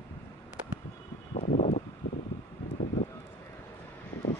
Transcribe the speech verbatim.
(no speech)